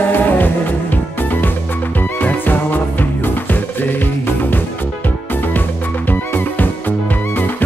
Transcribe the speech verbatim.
That's how I feel today.